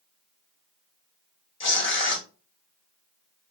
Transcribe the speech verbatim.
(no speech)